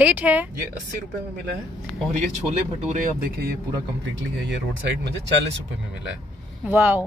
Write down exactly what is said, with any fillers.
Rate है ये अस्सी रुपए में मिला है। और ये छोले भटूरे आप देखिए ये पूरा कम्प्लीटली है, ये रोड साइड मुझे चालीस रुपए में मिला है। वाओ।